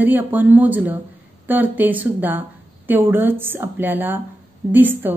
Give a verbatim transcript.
जरी आपण मोजलं तर ते सुद्धा तेवढंच आपल्याला दिसतं।